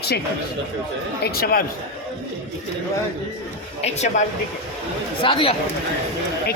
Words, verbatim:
एकशे बावीस एकशे बावीस सात घ्या.